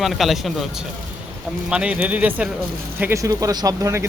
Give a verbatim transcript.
মানে কালেকশন রয়েছে, মানে রেডি ড্রেসের থেকে শুরু করে সব ধরনের